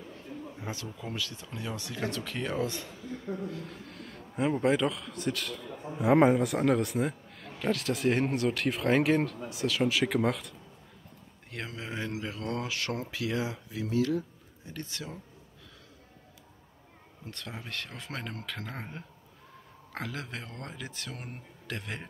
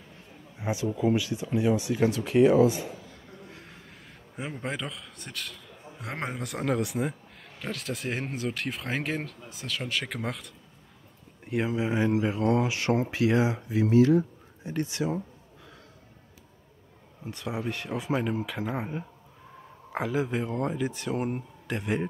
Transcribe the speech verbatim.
Ja, so komisch sieht es auch nicht aus. Sieht ganz okay aus. Ja, wobei doch, sieht ja mal was anderes, ne? Dadurch, dass hier hinten so tief reingehen, ist das schon schick gemacht. Hier haben wir einen Varan Jean-Pierre Vimille Edition. Und zwar habe ich auf meinem Kanal alle Varan Editionen der Welt